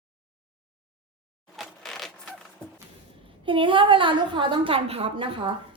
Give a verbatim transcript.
ทีนี้ถ้าเวลาลูกค้าต้องการพับนะคะ